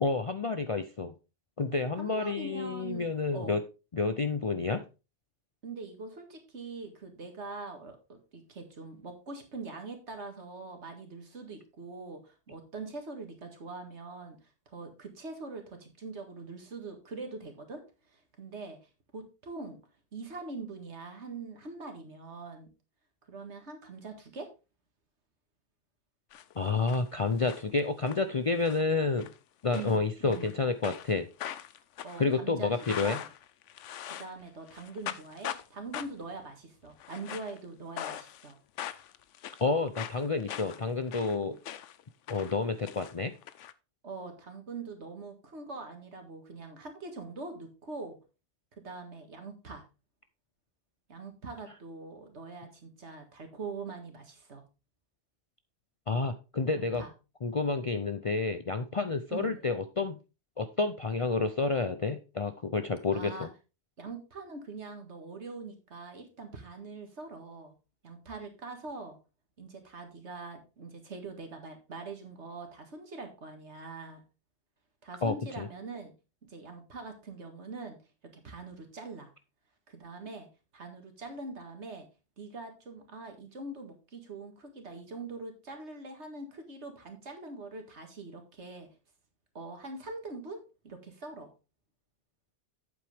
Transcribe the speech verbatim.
어 한 마리가 있어. 근데 한 한 마리면 마리면은 어. 몇 몇 인분이야? 근데 이거 솔직히 그 내가 어- 어, 이렇게 좀 먹고 싶은 양에 따라서 많이 넣을 수도 있고 뭐 어떤 채소를 네가 좋아하면 더 그 채소를 더 집중적으로 넣을 수도 그래도 되거든? 근데 보통 이, 삼 인분이야 한, 한 마리면 그러면 한 감자 두 개? 아 감자 두 개? 어 감자 두 개면은 나 어 있어. 괜찮을 것 같아. 어, 그리고 또 감자 뭐가 두 필요해? 개. 그 다음에 너 당근 좋아해? 당근도 넣어야 맛있어. 안 좋아해도 넣어야 맛있어. 어 나 당근 있어. 당근도 어 넣으면 될 것 같네. 어, 당근도 너무 큰 거 아니라 뭐 그냥 한 개 정도 넣고, 그 다음에 양파. 양파가 또 넣어야 진짜 달콤하니 맛있어. 아 근데 내가 양파. 궁금한 게 있는데 양파는 썰을 음. 때 어떤 어떤 방향으로 썰어야 돼? 나 그걸 잘 모르겠어. 아, 양파는 그냥 너 어려우니까 일단 반을 썰어. 양파를 까서 이제 다 네가 이제 재료 내가 말, 말해준 거 다 손질할 거 아니야. 다 어 그치. 손질하면은 이제 양파 같은 경우는 이렇게 반으로 잘라. 그 다음에 반으로 자른 다음에 네가 좀, 아, 이 정도 먹기 좋은 크기다. 이 정도로 자를래 하는 크기로 반 자른 거를 다시 이렇게 어, 한 삼 등분? 이렇게 썰어.